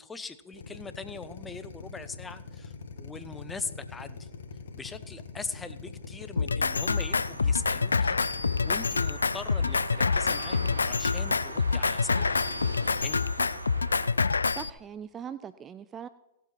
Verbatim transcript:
تخش تقولي كلمة تانية وهم يرغوا ربع ساعة والمناسبة تعدي بشكل اسهل بكتير من ان هم يبقوا بيسألوكي وانت مضطرة انك تركزي معاهم عشان تردي على اسئلتهم. يعني صح، يعني فهمتك، يعني فعلا